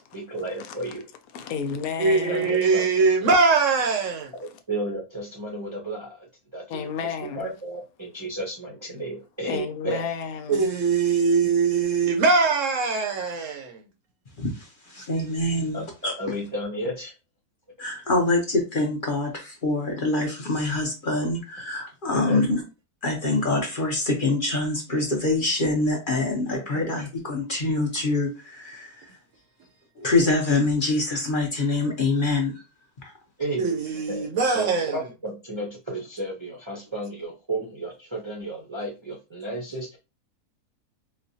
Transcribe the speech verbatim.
declare for you. Amen. Amen. Fill your testimony with the blood that you testify for in Jesus' mighty name. Amen. Amen. Amen. Are, are we done yet? I would like to thank God for the life of my husband. Um, I thank God for second chance preservation, and I pray that He continue to preserve him in Jesus' mighty name. Amen. Amen. God continue to preserve your husband, your home, your children, your life, your finances.